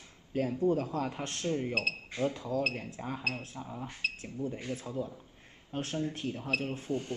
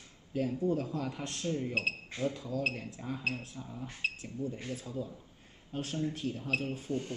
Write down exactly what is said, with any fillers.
脸部的话，它是有额头、脸颊还有下颚、颈部的一个操作的。然后身体的话就是腹部，